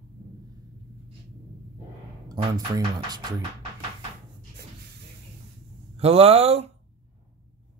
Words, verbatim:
on Fremont Street. Hello?